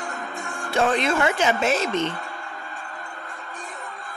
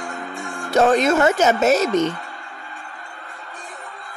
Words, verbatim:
Don't you hurt that baby.